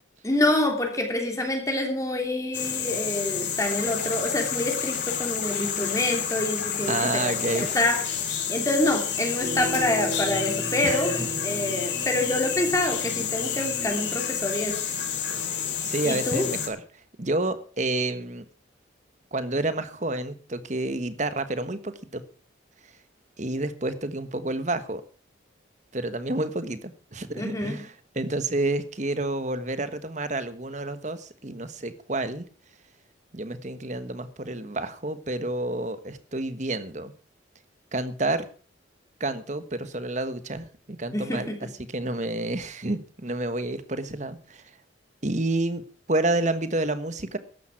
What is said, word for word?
No, porque precisamente él es muy, eh, está en el otro, o sea, es muy estricto con el instrumento y sí, ah, okay. O sea, entonces no, él no está para, para eso, pero, eh, pero yo lo he pensado, que sí tengo que buscar un profesor y eso. Sí, a veces es mejor. Yo, eh, cuando era más joven, toqué guitarra, pero muy poquito. Y después toqué un poco el bajo, pero también muy poquito. Uh-huh. Entonces quiero volver a retomar alguno de los dos y no sé cuál. Yo me estoy inclinando más por el bajo, pero estoy viendo. Cantar, canto, pero solo en la ducha. Y canto mal, así que no me, no me voy a ir por ese lado. Y fuera del ámbito de la música,